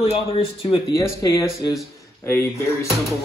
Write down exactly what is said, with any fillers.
Really all there is to it. The S K S is a very simple